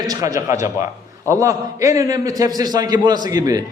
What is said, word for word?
çıkacak acaba? Allah en önemli tefsir sanki burası gibi.